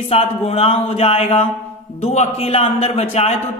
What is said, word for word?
साथ गुणा हो जाएगा, दो अकेला अंदर बचा है तो